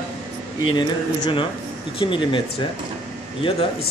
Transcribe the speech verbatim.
iğnenin ucunu iki milimetre ya da